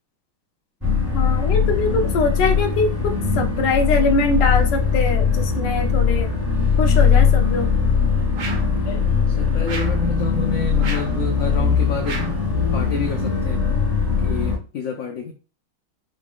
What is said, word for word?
हाँ यार, तुमने कुछ सोचा है क्या कि कुछ सरप्राइज एलिमेंट डाल सकते हैं जिसमें थोड़े खुश हो जाए सब लोग। सरप्राइज एलिमेंट में तो हम उन्हें मतलब हर राउंड के बाद एक पार्टी भी कर सकते हैं कि पिज़्ज़ा पार्टी की।